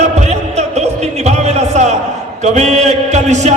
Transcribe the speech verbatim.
पर्यंत दोस्ती निभावेल असा कवी एक्कालिशा